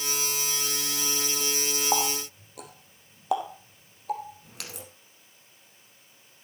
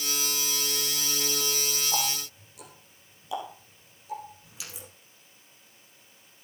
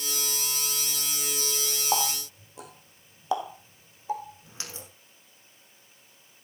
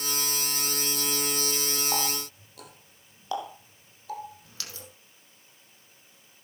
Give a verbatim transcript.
(no speech)